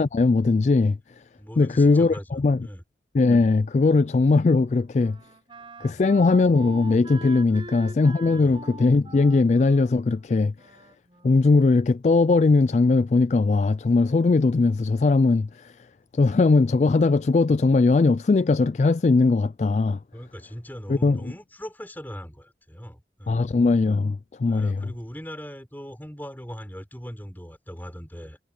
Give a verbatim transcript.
잖아요 뭐든지. 근데 뭐든지 진짜 그거를 그러죠. 정말 예. 예 그거를 정말로 그렇게 그 생화면으로 메이킹 필름이니까 생화면으로 그 비행 비행기에 매달려서 그렇게 공중으로 이렇게 떠 버리는 장면을 보니까 와 정말 소름이 돋으면서 '저 사람은 저 사람은 저거 하다가 죽어도 정말 여한이 없으니까 저렇게 할 수 있는 것 같다.' 그러니까 진짜 너무 그런 너무 프로페셔널한 것 같아요. 아 예. 정말요. 예 정말이에요. 그리고 우리나라에도 홍보하려고 한 열두 번 정도 왔다고 하던데